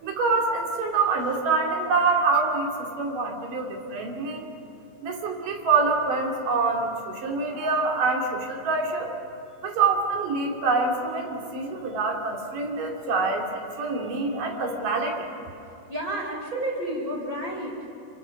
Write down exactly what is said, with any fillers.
Because instead of understanding that how each system contribute differently, they simply follow trends on social media and social pressure, which often lead parents to make decisions without considering their child's actual need and personality. Yeah, absolutely, you're right.